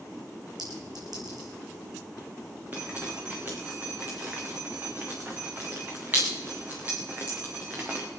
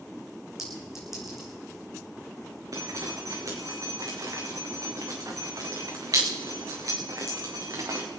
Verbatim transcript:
(no speech)